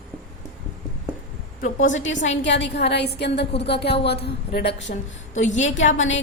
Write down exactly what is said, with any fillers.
Positive sign क्या दिखा रहा है, इसके अंदर खुद का क्या हुआ था, रिडक्शन। तो ये क्या बनेगा,